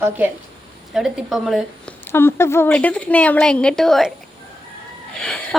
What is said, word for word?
okay എവിടെ എത്തിപ്പോ നമ്മള് നമ്മളിപ്പോ വീട്ടിൽ തന്നെ നമ്മളെങ്ങോട്ട് പോയി